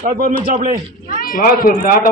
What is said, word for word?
Start for me, Chaple.